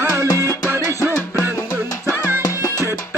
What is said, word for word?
పరిశుభ్రంగా